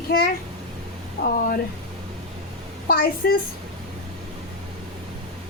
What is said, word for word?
है और पाइसेस